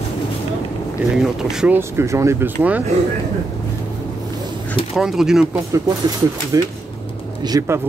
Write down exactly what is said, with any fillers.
Et une autre chose que j'en ai besoin, je vais prendre du n'importe quoi que je peux trouver. J'ai pas